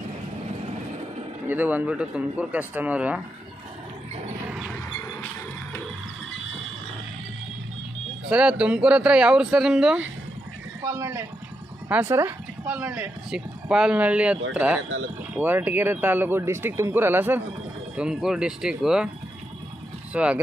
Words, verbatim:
ಇದು ಬಂದ್ಬಿಟ್ಟು Tumakuru customer. Sir Tumakuru ಹತ್ರ ಯಾವ್ರು ಸರ್ ನಿಮ್ಮದು? ಹಾಂ ಸರ್, ಚಿಕ್ಕಪಾಲನಹಳ್ಳಿ ಹತ್ರ, ಹೊರಟಗೆರೆ ತಾಲೂಕು, ಡಿಸ್ಟಿಕ್ ತುಮಕೂರು ಅಲ್ಲ ಸರ್? ತುಮಕೂರು ಡಿಸ್ಟಿಕ್ಕು. ಸೊ